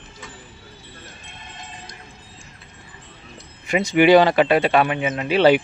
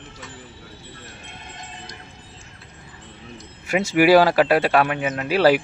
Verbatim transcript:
friends video ఏమైనా cut అయితే comment చేయండి, లైక్